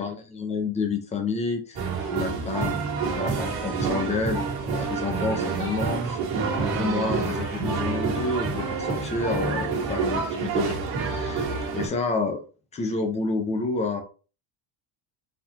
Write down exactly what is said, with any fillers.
Pareil, on a une des vies de famille, la femme, voilà, elle prend besoin d'aide, les enfants finalement, donc moi, ça fait deux ans et demi, je peux pas sortir, heu, faire des activités et ça, heu, toujours boulot, boulot à